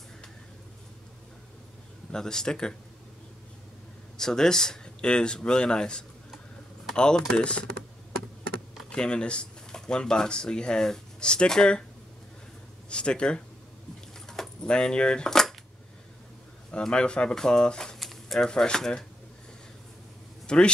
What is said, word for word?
Another sticker. So this is really nice. All of this came in this one box. So you have sticker, sticker, lanyard, uh, microfiber cloth, air freshener, three